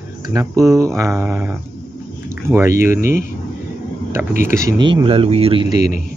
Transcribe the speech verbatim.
Kenapa uh, wire ni tak pergi ke sini melalui relay ni?